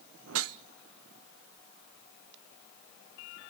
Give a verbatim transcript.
(no speech)